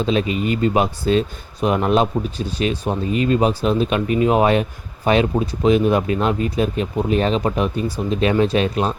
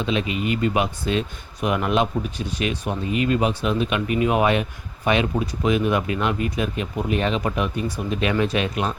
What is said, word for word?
பக்கத்தில் இருக்க EB box so நல்லா பிடிச்சிருச்சு. ஸோ அந்த ஈபி பாக்ஸில் வந்து கண்டினியூவாக வாய ஃபயர் பிடிச்சி போயிருந்தது அப்படின்னா வீட்டில் இருக்க பொருள் ஏகப்பட்ட திங்ஸ் வந்து டேமேஜ் ஆகிருக்கலாம்.